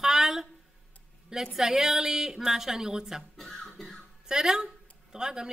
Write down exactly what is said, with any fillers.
תוכל לצייר לי מה שאני רוצה. בסדר? תראה, גם לי